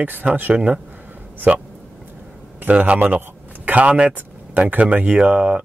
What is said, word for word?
Ha, schön, ne? So, dann haben wir noch CarNet. Dann können wir hier